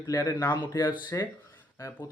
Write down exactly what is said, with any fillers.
প্লেয়ারের নাম উঠে আসছে।